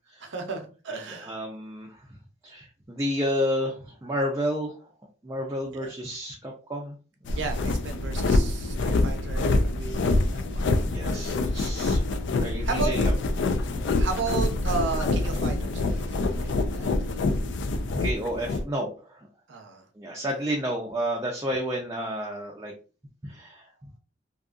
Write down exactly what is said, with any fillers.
Um, the uh, Marvel Marvel Yeah, versus Capcom. yeah, X-Men versus Street Fighter with Capcom. Yes, it's very How about easy. how about uh, King of Fighters? Do you know that? K O F. No, Uh, yeah, sadly no. Uh, that's why when uh, like